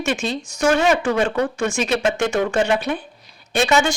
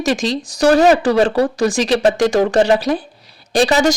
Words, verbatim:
तिथि सोलह अक्टूबर को तुलसी के पत्ते तोड़कर रख लें। एकादशी